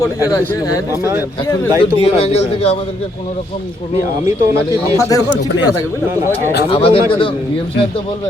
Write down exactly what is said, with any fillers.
আমি তো ওনাকে আমাদের